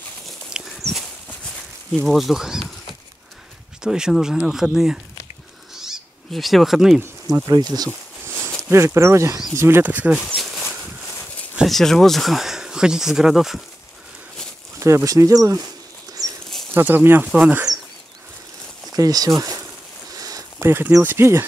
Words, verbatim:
и воздух. Что еще нужно на выходные? Уже все выходные надо проводить в лесу. Ближе к природе, к земле, так сказать. Дышать свежим воздухом, уходить из городов. Что я обычно и делаю. Завтра у меня в планах, скорее всего, поехать на велосипеде